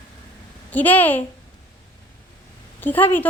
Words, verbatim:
কিরে কি খাবি?